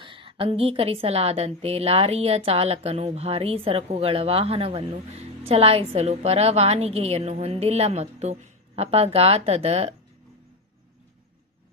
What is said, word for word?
ಅಂಗೀಕರಿಸಲಾದಂತೆ ಲಾರಿಯ ಚಾಲಕನು ಭಾರೀ ಸರಕುಗಳ ವಾಹನವನ್ನು ಚಲಾಯಿಸಲು ಪರವಾನಗಿಯನ್ನು ಹೊಂದಿಲ್ಲ ಮತ್ತು ಅಪಘಾತದ